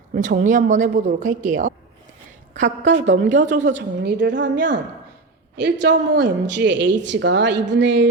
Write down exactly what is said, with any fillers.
그럼 정리 한번 해보도록 할게요. 각각 넘겨줘서 정리를 하면 일 점 오 엠지의 H가 이분의 일